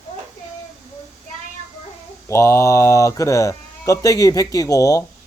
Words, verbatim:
옷을 못 자라고 해서 와 그래 껍데기 벗기고